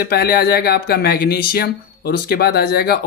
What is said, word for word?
पहले आ जाएगा आपका मैग्नीशियम और उसके बाद आ जाएगा